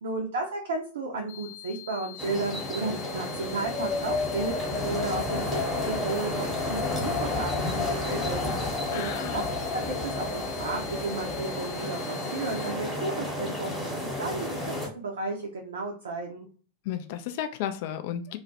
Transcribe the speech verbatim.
Nun, das erkennst du an gut sichtbaren Schildern im Nationalpark Lauchsee oder auf der Stadtführung oder Naturpark in der Wildnis. Da gibt es auch Farbsimulationen oder Broschüren mit Fotostrichen, die all diese Bereiche genau zeigen. Mensch, das ist ja klasse. Und gibt